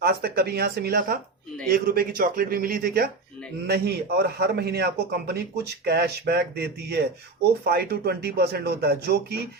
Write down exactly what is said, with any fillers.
आज तक कभी यहाँ से मिला था? एक रुपए की चॉकलेट भी मिली थी क्या? नहीं, नहीं। और हर महीने आपको कंपनी कुछ कैशबैक देती है, वो फाइव टू ट्वेंटी परसेंट होता है, जो कि